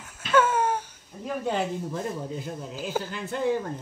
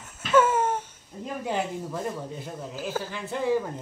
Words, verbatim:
यो देखाइदिनु पऱ्यो भरे यसो गरेर यसो खान्छ भने